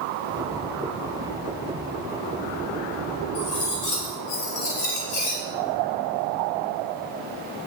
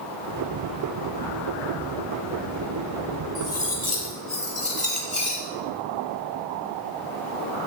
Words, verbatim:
(no speech)